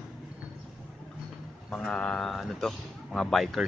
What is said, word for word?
mga ano to, mga bikers.